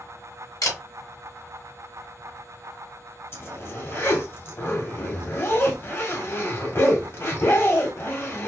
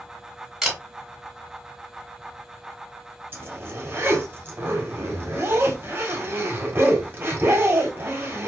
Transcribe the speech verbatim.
(no speech)